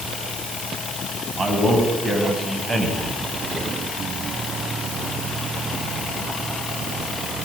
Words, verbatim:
I won't guarantee anything.